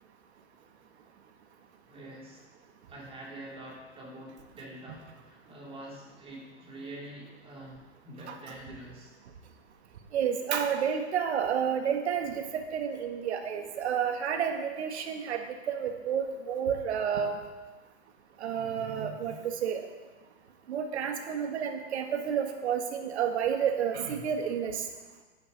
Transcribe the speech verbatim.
Yes, I had a lot about Delta. Uh, was it really uh, that dangerous? Yes, uh, Delta uh, Delta is defected in India. Yes, uh, had a mutation had become with more more uh, uh, what to say more transformable and capable of causing a viral, uh, severe illness.